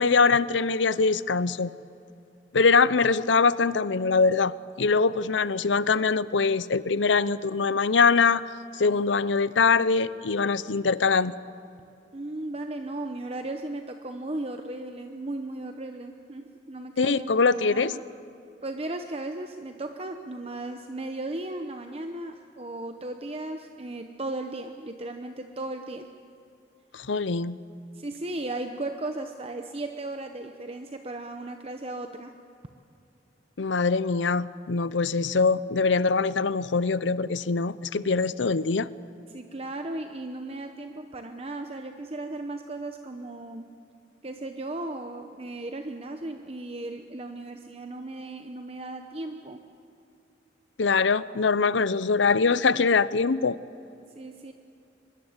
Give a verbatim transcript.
media hora entre medias de descanso. Pero era, me resultaba bastante ameno, la verdad. Y luego, pues nada, nos iban cambiando, pues, el primer año turno de mañana, segundo año de tarde, iban así intercalando. Mm, vale, no, mi horario sí me tocó muy horrible, muy, muy horrible. No me sí, ¿cómo lo tienes? Pues vieras que a veces me toca nomás mediodía en la mañana o otros días eh, todo el día, literalmente todo el día. Jolín. Sí, sí, hay huecos hasta de siete horas de diferencia para una clase a otra. Madre mía, no, pues eso deberían de organizarlo mejor, yo creo, porque si no, es que pierdes todo el día. Sí, claro, y, y no me da tiempo para nada. O sea, yo quisiera hacer más cosas como, qué sé yo, eh, ir al gimnasio y, y el, la universidad no me, no me da tiempo. Claro, normal con esos horarios, ¿a quién le da tiempo?